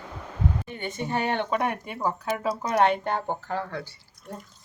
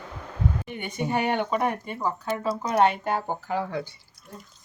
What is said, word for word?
ଦେଶୀ ଖାଇବା ଲୋକଟା ଏତେ କଖାରୁ ଡଙ୍କ ରାଇତା ପଖାଳ ଖାଉଛି।